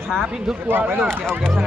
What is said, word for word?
ครับทิ้งทุกตัวไปลูกเอาแก